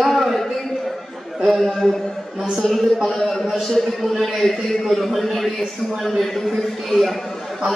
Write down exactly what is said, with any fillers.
நான் சொல்றது பல வருஷத்துக்கு முன்னாடி ஐ திங்க் ஒரு hundred two hundred two fifty